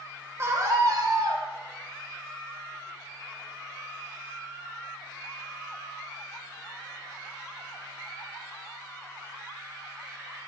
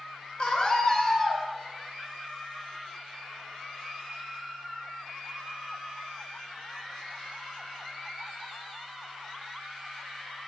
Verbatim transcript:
(no speech)